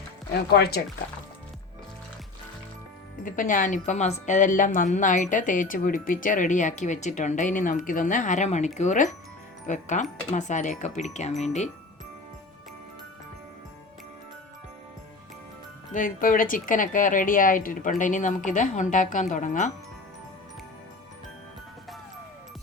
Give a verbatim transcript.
കുഴച്ചെടുക്കാം. ഇതിപ്പോൾ ഞാനിപ്പോൾ മസ് അതെല്ലാം നന്നായിട്ട് തേച്ച് പിടിപ്പിച്ച് റെഡിയാക്കി വെച്ചിട്ടുണ്ട്. ഇനി നമുക്കിതൊന്ന് അരമണിക്കൂർ വെക്കാം മസാലയൊക്കെ പിടിക്കാൻ വേണ്ടി. ഇപ്പോൾ ഇവിടെ ചിക്കനൊക്കെ റെഡി ആയിട്ടിരിപ്പുണ്ട്. ഇനി നമുക്കിത് ഉണ്ടാക്കാൻ തുടങ്ങാം.